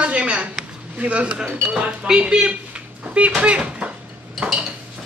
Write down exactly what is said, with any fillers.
J-Man. He loves it. Beep, beep. Beep, beep.